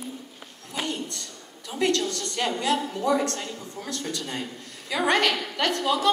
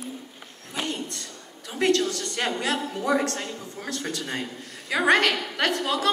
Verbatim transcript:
Wait, don't be jealous just yet. We have more exciting performance for tonight. You're right. Let's welcome